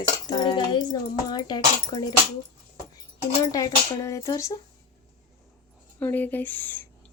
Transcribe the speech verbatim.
ನೋಡಿ ಗೈಸ್ ನಮ್ಮಮ್ಮ ಟ್ಯಾಟೂ ಹಾಕ್ಕೊಂಡಿರೋದು ಇನ್ನೊಂದು ಟ್ಯಾಟೂ ಹಾಕ್ಕೊಂಡವ್ರೆ ತೋರಿಸು ನೋಡಿ ಗೈಸ್